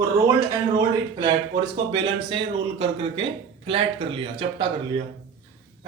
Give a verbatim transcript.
Rolled and rolled it flat, और इसको बेलन से रोल कर करके फ्लैट कर लिया, चपटा कर लिया।